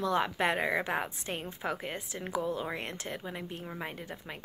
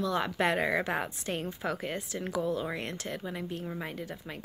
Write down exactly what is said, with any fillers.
I'm a lot better about staying focused and goal-oriented when I'm being reminded of my